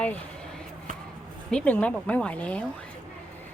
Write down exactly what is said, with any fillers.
นิดหนึ่งแม่บอกไม่ไหวแล้ว